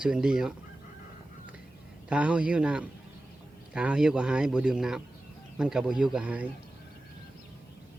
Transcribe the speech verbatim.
ส่วนดีเนาะถ้าเฮาหิวน้ำถ้าเฮาหิวก็หายบ่ดื่มน้ำมันก็บ่หิวก็หาย